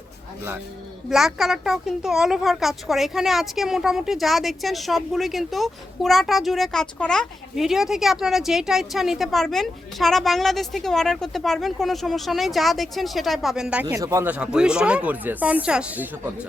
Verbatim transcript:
Black black কালারটাও কিন্তু all over কাজ করা। এখানে আজকে মোটামুটি যা দেখছেন সবগুলোই কিন্তু পুরাটা জুড়ে কাজ করা। ভিডিও থেকে আপনারা যেটা ইচ্ছা নিতে পারবেন, সারা বাংলাদেশ থেকে অর্ডার করতে পারবেন, কোনো সমস্যা নেই। যা দেখছেন সেটাই পাবেন। দেখেন দুইশো পঞ্চাশ